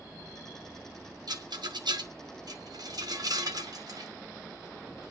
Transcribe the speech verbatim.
(no speech)